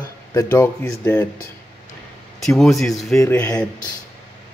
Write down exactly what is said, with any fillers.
the dog is dead. Tibosi is very hurt.